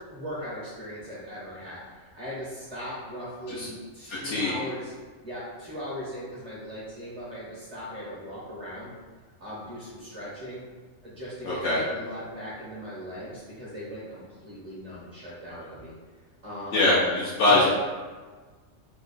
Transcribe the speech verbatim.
workout experience I've ever had. I had to stop roughly Just two fatigue. hours. Yeah, two hours in because my legs gave up. I had to stop. I had to walk around, um, do some stretching, uh, just to get Okay. the blood back into my legs because they went completely numb and shut down on me. Um, Yeah, it's body. so